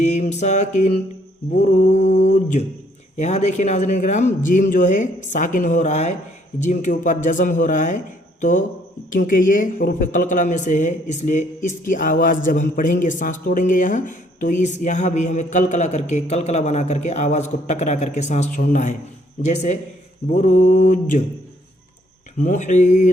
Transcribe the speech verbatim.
Gym साकिन बुरूज। यहाँ देखिए नाज़रीन किराम, जीम जो है साकिन हो रहा है, जीम के ऊपर जज़म हो रहा है, तो क्योंकि ये हुरूफ कलकला में से है इसलिए इसकी आवाज़ जब हम पढ़ेंगे, सांस तोड़ेंगे यहाँ, तो इस यहाँ भी हमें कलकला करके, कलकला बना करके आवाज़ को टकरा करके सांस छोड़ना है। जैसे बुरूज, मुहीत,